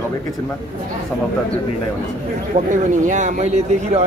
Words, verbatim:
अब एकैछिनमा सम्भवतः त्यो निर्णय हुनेछ। पक्कै पनि यहाँ मैले देखिरहेको